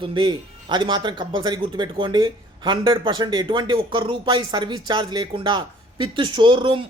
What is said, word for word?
ఉంది. అది మాత్రం కంపల్సరీ గుర్తుపెట్టుకోండి. హండ్రెడ్ పర్సెంట్ ఎటువంటి ఒక్క రూపాయి సర్వీస్ ఛార్జ్ లేకుండా విత్ షోరూమ్